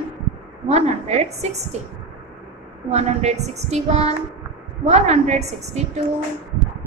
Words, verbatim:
one hundred sixty, one hundred sixty-one, one hundred sixty-two,